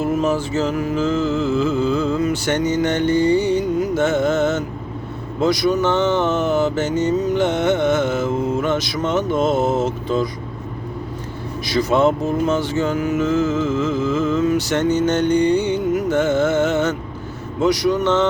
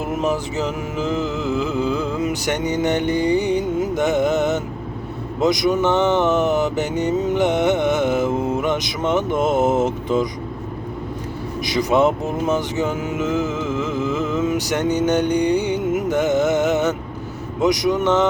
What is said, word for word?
Olmaz gönlüm senin elinden, boşuna benimle uğraşma doktor. Şifa bulmaz gönlüm senin elinden, boşuna